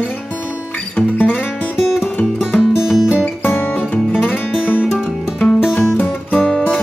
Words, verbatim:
(no speech)